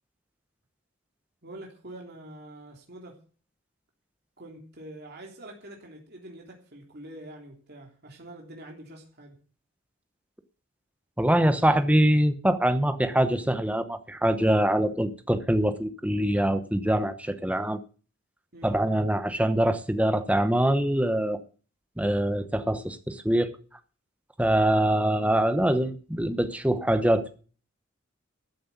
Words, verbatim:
بقول لك اخويا انا اسمه ده. كنت عايز اسالك كده، كانت ايه دنيتك في الكليه يعني وبتاع؟ عشان انا الدنيا عندي مش احسن حاجه. والله يا صاحبي، طبعا ما في حاجة سهلة، ما في حاجة على طول تكون حلوة في الكلية أو في الجامعة بشكل عام. طبعا امم. أنا عشان درست إدارة أعمال، آه، تخصص تسويق، فلازم بتشوف حاجات